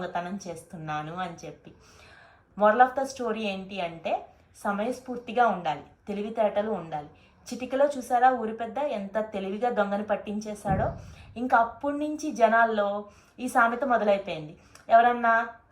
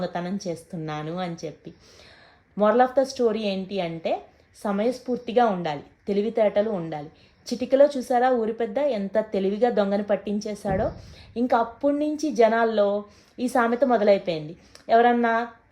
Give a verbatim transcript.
దొంగతనం చేస్తున్నాను అని చెప్పి. మోరల్ ఆఫ్ ద స్టోరీ ఏంటి అంటే సమయస్ఫూర్తిగా ఉండాలి, తెలివితేటలు ఉండాలి. చిటికలో చూసారా ఊరి పెద్ద ఎంత తెలివిగా దొంగను పట్టించేశాడో. ఇంకా అప్పటి నుంచి జనాల్లో ఈ సామెత మొదలైపోయింది. ఎవరన్నా